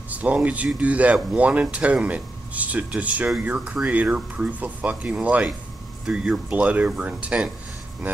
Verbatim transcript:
As long as you do that one atonement to, to show your Creator proof of fucking life through your blood over intent.